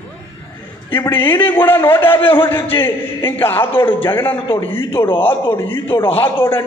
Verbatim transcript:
ఇప్పుడు ఈయన కూడా నూట యాభై ఒకటి వచ్చి ఇంకా ఆ తోడు జగనన్న తోడు, ఈ తోడు, ఆ తోడు, ఈ తోడు, ఆ తోడు